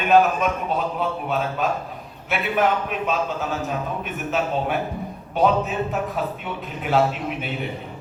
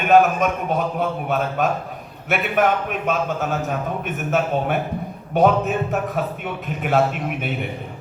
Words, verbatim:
बिलाल अंबर को बहुत बहुत मुबारकबाद। लेकिन मैं आपको एक बात बताना चाहता हूँ कि जिंदा कौम है बहुत देर तक हंसती और खिलखिलाती हुई नहीं रहती।